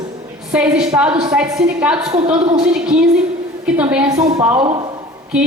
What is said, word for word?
Seis estados, sete sindicatos, contando com o Sindiquinze, que também é São Paulo,